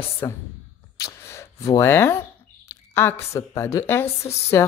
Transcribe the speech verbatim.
S. Voix, axe, pas de S, sur